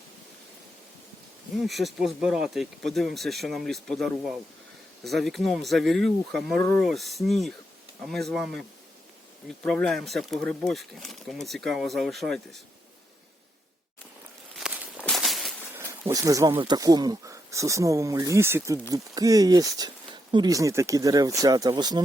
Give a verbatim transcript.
Ну, щось позбирати, подивимося, що нам ліс подарував. За вікном завірюха, мороз, сніг. А ми з вами відправляємося по грибочки. Кому цікаво, залишайтесь. Ось ми з вами в такому сосновому лісі. Тут дубки є, ну різні такі деревцята. В основному